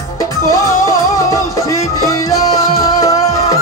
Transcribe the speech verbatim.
ও